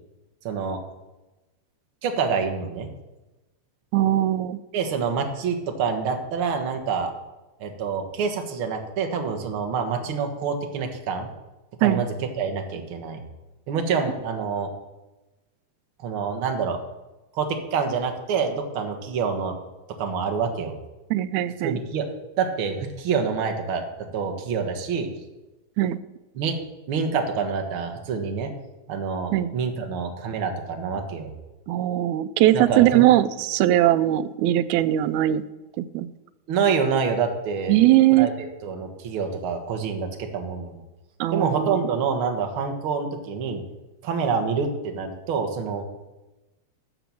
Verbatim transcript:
その、許可がいるのね。で、その町とかだったら、なんか、えっと、警察じゃなくて、多分その、まあ、町の公的な機関とかにまず許可得なきゃいけない。でもちろん、あの、この、なんだろう、公的機関じゃなくて、どっかの企業のとかもあるわけよ。普通に企業、だって企業の前とかだと企業だし、はい、民, 民家とかのだったら普通にね、あの、はい、民家のカメラとかなわけよ。お警察でもそれはもう見る権利はないってこと？ないよないよ。だって、えー、プライベートの企業とか個人がつけたもの。でもほとんどのなんだ犯行の時にカメラを見るってなると、その